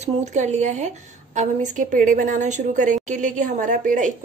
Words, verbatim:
Smooth कर लिया है। अब हम इसके पेड़े बनाना शुरू करेंगे, लेकिन हमारा पेड़ा एक